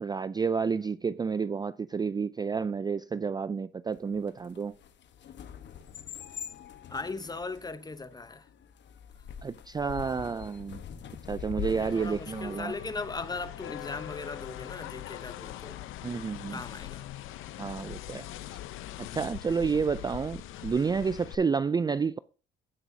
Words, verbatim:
राज्य वाली जीके तो मेरी बहुत ही थोड़ी वीक है यार, मुझे इसका जवाब नहीं पता, तुम ही बता दो। आइजॉल करके जगह है। अच्छा अच्छा अच्छा मुझे यार ये देखना होगा। लेकिन अब अगर अब तुम एग्जाम वगैरह दोगे ना जीके का तो काम आएगा। हाँ वो क्या है। अच्छा चलो ये बताऊं, दुनिया की सबसे लंबी नदी